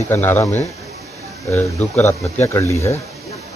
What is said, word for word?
का नारा में डूबकर आत्महत्या कर ली है।